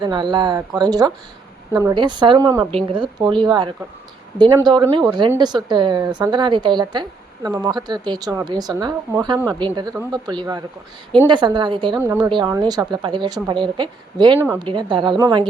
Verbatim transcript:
இது நல்லா குறைஞ்சிரும். நம்மளுடைய சருமம் அப்படிங்கிறது பொலிவாக இருக்கும். தினம்தோறுமே ஒரு ரெண்டு சொட்டு சந்தனாதி தைலத்தை நம்ம முகத்தில் தேய்ச்சோம் அப்படின்னு சொன்னால் முகம் அப்படின்றது ரொம்ப பொலிவாக இருக்கும். இந்த சந்தனாதி தைலம் நம்மளுடைய ஆன்லைன் ஷாப்பில் பதிவேற்றம் பண்ணியிருக்கேன். வேணும் அப்படின்னா தாராளமாக வாங்கி